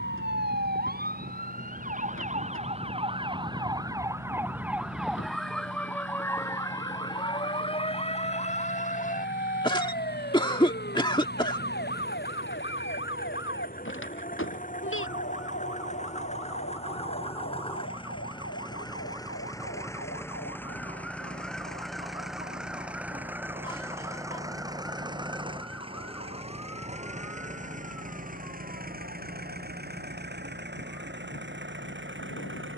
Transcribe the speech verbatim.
(no speech)